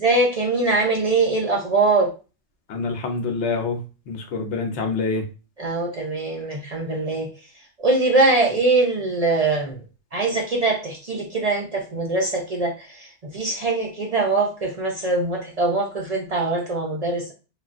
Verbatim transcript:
ازيك يا مين؟ عامل ايه؟ ايه الاخبار؟ انا الحمد لله اهو نشكر ربنا. انت عامله ايه؟ اهو تمام الحمد لله. قولي بقى ايه ال- عايزه كده تحكي لي كده انت في المدرسه كده. مفيش حاجه كده موقف مثلا مضحك او موقف انت عملته مع مدرس